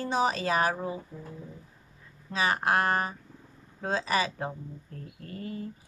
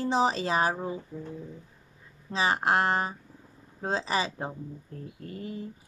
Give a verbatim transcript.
သောအရာတို့ကိုငါအားလွှဲအပ်တော်မူပေ၏